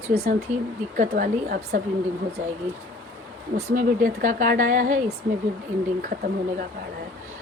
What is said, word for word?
Situation थी दिक्कत वाली, अब सब एंडिंग हो जाएगी। उसमें भी डेथ का कार्ड आया है, इसमें भी एंडिंग ख़त्म होने का कार्ड आया है।